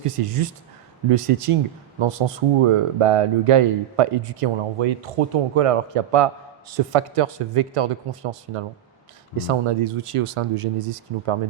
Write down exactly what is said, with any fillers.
que c'est juste le setting dans le sens où euh, bah, le gars n'est pas éduqué, on l'a envoyé trop tôt en call alors qu'il n'y a pas ce facteur, ce vecteur de confiance finalement. Et ça, on a des outils au sein de Genesis qui nous permettent